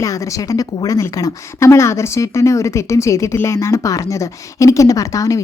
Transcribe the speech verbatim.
ആദർശേട്ടൻ്റെ കൂടെ നിൽക്കണം. നമ്മൾ ആദർശേട്ടനെ ഒരു തെറ്റും ചെയ്തിട്ടില്ല എന്നാണ് പറഞ്ഞത്. എനിക്ക് എൻ്റെ ഭർത്താവിനെ